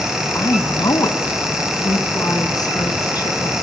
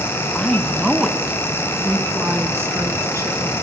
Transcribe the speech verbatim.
"I know it," replied State Street.